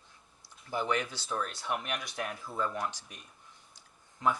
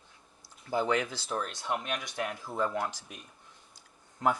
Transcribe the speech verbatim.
by way of his stories, help me understand who I want to be. My